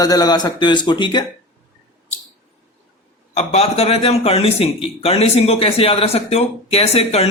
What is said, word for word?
लगा सकते हो इसको, ठीक है। अब बात कर रहे थे हम करणी सिंह की। करणी सिंह को कैसे याद रख सकते हो, कैसे करणी